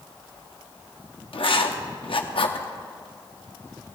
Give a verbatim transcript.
(no speech)